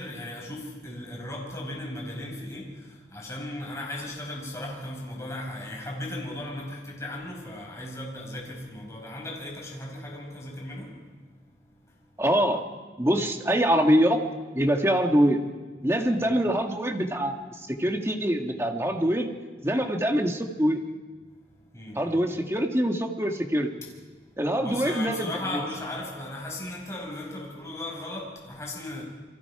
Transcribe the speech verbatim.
يعني اشوف الرابطه بين المجالين في ايه، عشان انا عايز اشتغل الصراحه كمان في الموضوع ده، يعني حبيت الموضوع لما انت حكيت لي عنه، فعايز ابدا اذاكر في الموضوع ده. عندك اي ترشيحات لحاجه ممكن اذاكر منها؟ اه بص، اي عربيات يبقى فيها هاردوير لازم تعمل الهاردوير بتاع السكيورتي بتاع الهاردوير زي ما بتعمل السوفت وير. هاردوير سكيورتي وسوفت وير سكيورتي. الهاردوير لازم. بصراحه مش عارف، انا حاسس ان انت اللي انت بتقوله ده غلط، حاسس ان